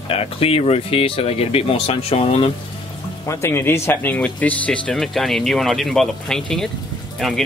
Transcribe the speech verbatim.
uh, clear roof here so they get a bit more sunshine on them. One thing that is happening with this system, it's only a new one, I didn't bother painting it, and I'm getting